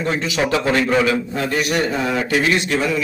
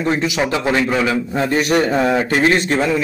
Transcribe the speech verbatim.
I'm going to solve the following problem. Uh, there is a uh, table is given.